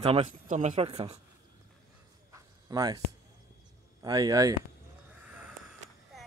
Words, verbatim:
Tá mais, tá mais pra cá. Mais. Aí, aí.